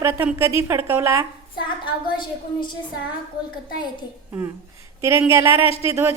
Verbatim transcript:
प्रथम कधी फडकवला? सात ऑगस्ट एकोणीसशे सहा कोलकाता येथे. तिरंग्याला राष्ट्रीय ध्वज